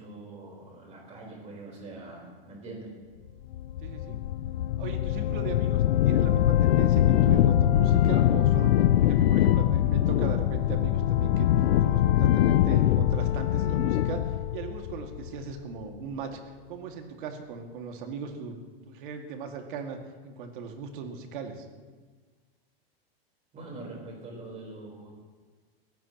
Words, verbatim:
La calle, güey, o sea, ¿me entiendes? Sí, sí, sí. Oye, ¿tu círculo de amigos tiene la misma tendencia que tú en cuanto a música? O son, porque a mí, por ejemplo, me, me toca de repente amigos también que somos constantemente contrastantes en la música y algunos con los que sí haces como un match. ¿Cómo es en tu caso con, con los amigos, tu, tu gente más cercana en cuanto a los gustos musicales? Bueno, respecto a lo de los